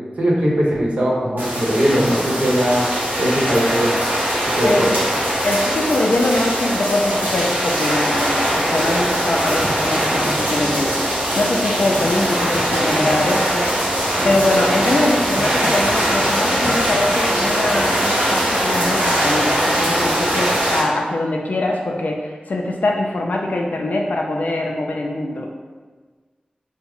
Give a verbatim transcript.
Soy yo estoy especializado como modelos, no sé qué era ese salario. El tipo de gobierno no siempre puede ser popular. No sé si puedo preguntar, pero bueno, en general, hacia donde quieras, porque se necesita informática e internet para poder mover el mundo.